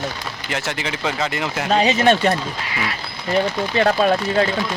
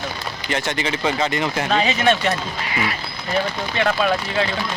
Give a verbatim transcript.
याच्या आधी गाडी गाडी नव्हती ह्याची नव्हती हल्ली त्याच्यावर तो पेढा पाळला त्याची गाडी पण